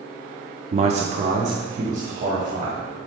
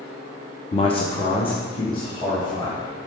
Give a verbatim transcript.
To my surprise, he was horrified.